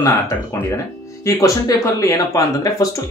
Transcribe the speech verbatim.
ತೆಗೆದುಕೊಂಡಿದ್ದಾನೆ. ಈ question paper ಅಲ್ಲಿ ಏನಪ್ಪಾ ಅಂತಂದ್ರೆ ಫಸ್ಟ್